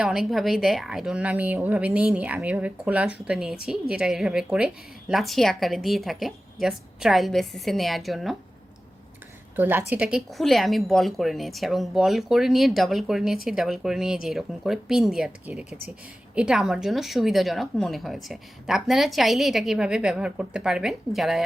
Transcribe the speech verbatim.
অনেকভাবেই দেয়, I don't know, আমি ওইভাবে নিইনি, আমি এভাবে খোলা সুতা নিয়েছি যেটা এইভাবে করে লাচি আকারে দিয়ে থাকে, জাস্ট ট্রায়াল বেসিসে নেওয়ার জন্য। তো লাচিটাকে খুলে আমি বল করে নিয়েছি এবং বল করে নিয়ে ডাবল করে নিয়েছি, ডাবল করে নিয়ে যে এরকম করে পিন দিয়ে আটকিয়ে রেখেছি। এটা আমার জন্য সুবিধাজনক মনে হয়েছে। তা আপনারা চাইলে এটাকে এভাবে ব্যবহার করতে পারবেন যারা